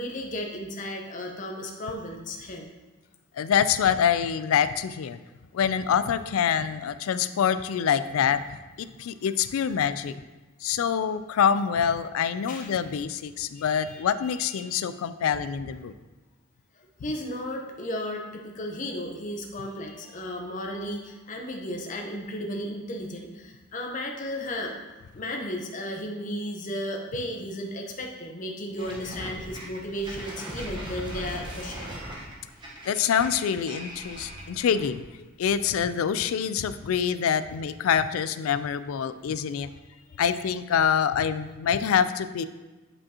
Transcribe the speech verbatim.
Really get inside uh, Thomas Cromwell's head. That's what I like to hear. When an author can uh, transport you like that, it, pu- it's pure magic. So, Cromwell, I know the basics, but what makes him so compelling in the book? He's not your typical hero. He is complex, uh, morally ambiguous, and incredibly intelligent. Uh, Mantle uh, manage uh, him his uh, pay isn't expected, making you understand his motivations even when they are questionable. That sounds really intris- intriguing. It's uh, those shades of gray that make characters memorable, isn't it? I think uh, I might have to pick